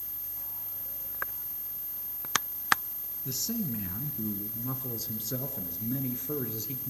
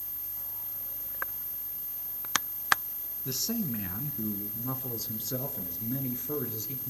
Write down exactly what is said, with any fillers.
The same man who muffles himself in as many furs as he can